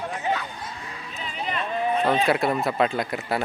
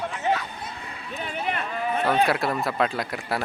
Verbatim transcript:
संस्कार कदमचा पाठलाग करताना